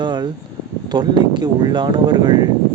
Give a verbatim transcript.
தொல்லைக்கு உள்ளானவர்கள்